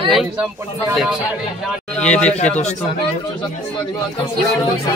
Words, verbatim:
ये देखिए दोस्तों।